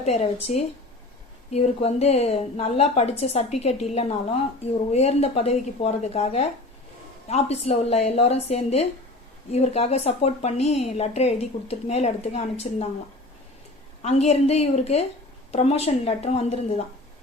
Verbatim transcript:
பேரை வச்சு இவருக்கு வந்து நல்லா படித்த சர்டிஃபிகேட் இல்லைனாலும் இவர் உயர்ந்த பதவிக்கு போகிறதுக்காக ஆஃபீஸில் உள்ள எல்லோரும் சேர்ந்து இவருக்காக சப்போர்ட் பண்ணி லெட்டர் எழுதி கொடுத்துட்டு மேல் இடத்துக்கு அனுப்பிச்சிருந்தாங்களாம். அங்கேருந்து இவருக்கு ப்ரமோஷன் லெட்டரும் வந்திருந்துதான்.